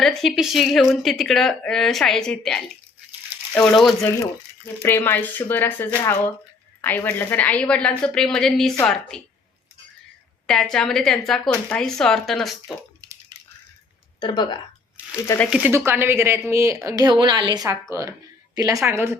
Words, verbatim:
परत ही पिशवी घेऊन ती तिकडं शाळेच्या इथे आली, एवढं ओझं घेऊन. हे प्रेम आयुष्यभर असंच राहावं आई वडिलांचं. आणि आई वडिलांचं प्रेम म्हणजे निस्वार्थी, त्याच्यामध्ये त्यांचा कोणताही स्वार्थ नसतो. तर बघा इथं आता किती दुकानं वगैरे आहेत. मी घेऊन आले साखर, तिला सांगत होते